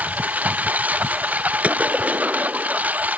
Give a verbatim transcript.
(no speech)